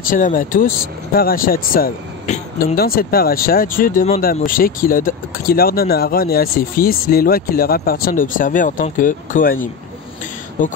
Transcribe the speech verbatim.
Shalom à tous, Parashat Tzav. Donc dans cette parashat, Dieu demande à Moshe qu'il qu'il ordonne à Aaron et à ses fils les lois qu'il leur appartient d'observer en tant que Kohanim.